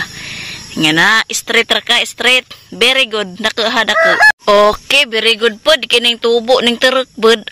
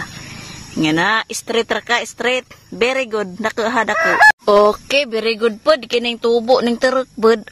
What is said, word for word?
Nga na, straight ra ka, straight. Very good. Dako ha, dako. Okay, very good po. Di kining tubo ng turok bud.